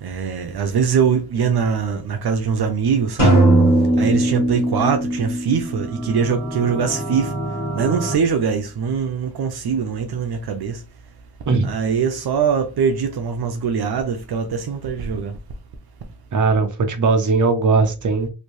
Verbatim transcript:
É, às vezes eu ia na, na casa de uns amigos, sabe? Aí eles tinham Play quatro, tinha FIFA e queria jo- que eu jogasse FIFA. Mas eu não sei jogar isso, não, não consigo, não entra na minha cabeça. Aí eu só perdi, tomava umas goleadas, ficava até sem vontade de jogar. Cara, o futebolzinho eu gosto, hein?